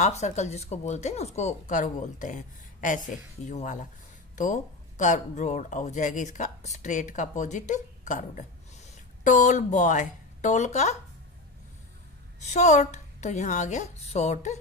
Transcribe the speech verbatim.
Half circle जिसको बोलते हैं ना उसको कर्व बोलते हैं, ऐसे यूं वाला, तो कर्व रोड हो जाएगा इसका स्ट्रेट का opposite curved. Toll boy, toll का शॉर्ट, तो यहाँ आ गया शॉर्ट